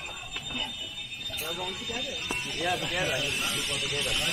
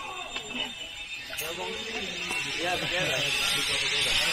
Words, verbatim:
Yeah, together.